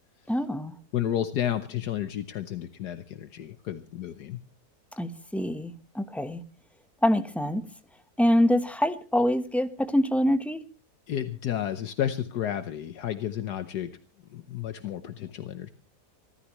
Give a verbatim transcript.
Oh, When it rolls down, potential energy turns into kinetic energy because it's moving. I see. Okay. That makes sense. And does height always give potential energy? It does, especially with gravity. Height gives an object much more potential energy.